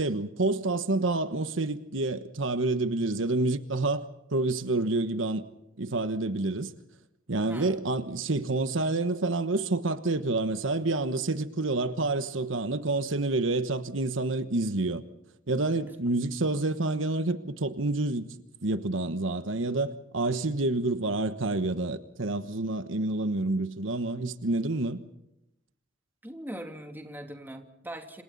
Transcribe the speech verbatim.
Şey, post aslında daha atmosferik diye tabir edebiliriz ya da müzik daha progresif örülüyor gibi an, ifade edebiliriz. Yani ve Hmm. an- şey konserlerini falan böyle sokakta yapıyorlar mesela. Bir anda seti kuruyorlar. Paris sokağında konserini veriyor. Etraftaki insanlar izliyor. Ya da hani müzik sözleri falan genel olarak hep bu toplumcu yapıdan zaten. Ya da Arşiv diye bir grup var. Archive ya da telaffuzuna emin olamıyorum bir türlü ama hiç dinledin mi? Bilmiyorum dinledim mi? Belki